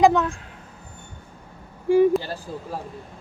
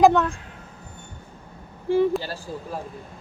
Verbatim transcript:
mga. Jara suit lang.